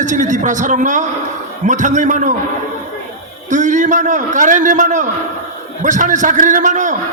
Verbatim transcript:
facility प्रसारंनो मोथाङै मानो दैनि मानो कारेन्टनि मानो मोसानि साख्रिनि मानो